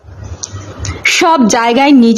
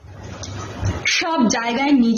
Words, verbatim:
সব জায়গায় নিজ